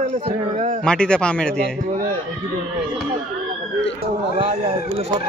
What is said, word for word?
মাটিতে পা মেরে দিয়ে